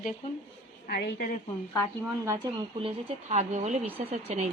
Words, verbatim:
দেখুন, আর এইটা দেখুন কাটিমন গাছে মুকুল এসেছে, থাকবে বলে বিশ্বাস হচ্ছে না।